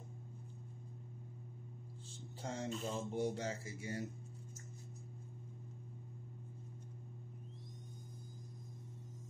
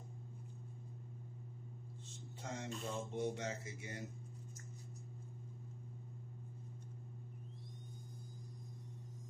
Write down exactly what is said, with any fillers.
Sometimes I'll blow back again.